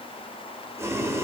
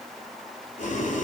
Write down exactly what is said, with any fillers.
(no speech)